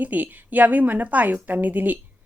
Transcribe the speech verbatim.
माहिती यावेळी मनपा आयुक्तांनी दिली।